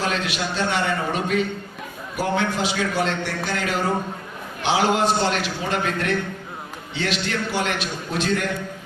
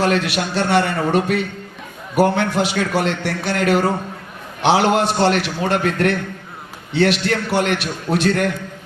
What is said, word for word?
college Shankaranarayana Udupi, government first grade college ತೆಂಕನಡಿಯವರು, Alva's college Moodbidri, S D M college Ujire,